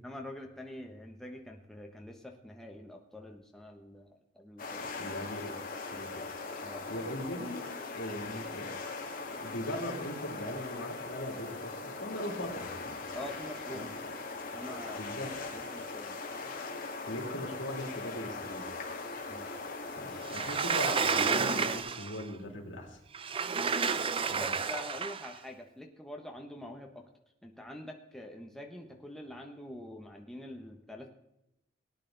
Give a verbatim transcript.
انما الراجل التاني انزاجي كان في كان لسه في نهائي الابطال السنه اللي قبل اللي فاتت. وإنجلترا بيجرب يدخل العالم مع العالم هم أول فترة. اه في مشروع انا بالظبط يمكن مشروع ده شباب الإسلام هو المدرب الأحسن. بس هقول لك على حاجه، فليك برضه عنده مواهب اكتر. انت عندك انزاجي، انت كل اللي عنده معديين الثلاث